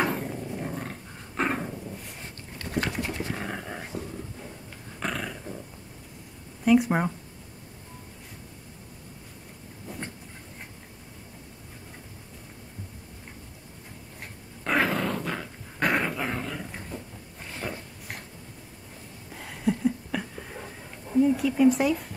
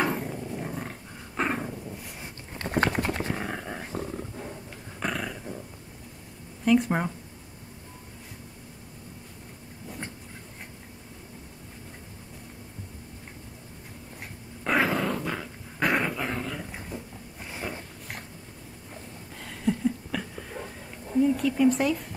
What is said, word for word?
Thanks, Merle. You gonna keep him safe?